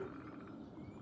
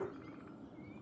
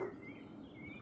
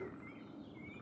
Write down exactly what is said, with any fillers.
(no speech)